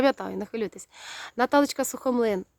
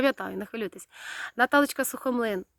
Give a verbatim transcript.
Пам'ятаю, не хвилюйтесь. Наталочка Сухомлин.